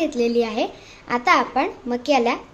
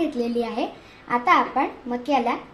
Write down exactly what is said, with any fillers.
घेतलेली आहे. आता आपण मक्याला